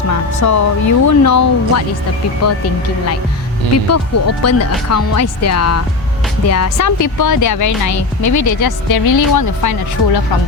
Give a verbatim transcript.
So you will know what is the people thinking. Like mm. people who open the account, what is their their some people they are very naive. Maybe they just they really want to find a true love from